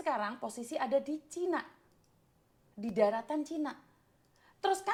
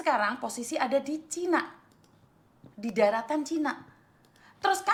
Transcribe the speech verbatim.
sekarang posisi ada di Cina, di daratan Cina. Terus